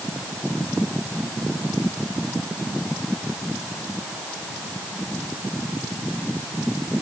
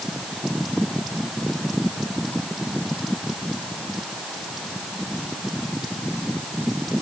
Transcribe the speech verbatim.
(no speech)